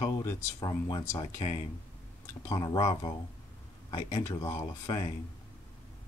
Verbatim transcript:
Told it's from whence I came. Upon arrival, I enter the Hall of Fame.